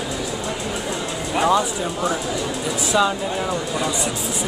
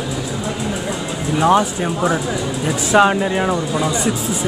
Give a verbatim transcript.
Last emperor எக்ஸ்ட்ராடினரியான ஒரு படம். Six